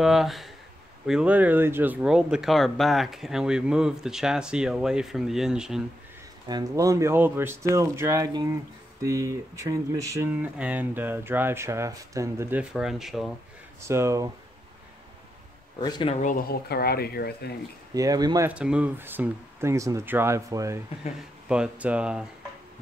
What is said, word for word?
Uh, we literally just rolled the car back and we moved the chassis away from the engine, and lo and behold, we're still dragging the transmission and uh, drive shaft and the differential. So we're just gonna roll the whole car out of here, I think. Yeah, we might have to move some things in the driveway, but uh,